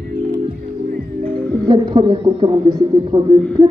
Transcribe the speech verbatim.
La première concurrente de cette épreuve, le club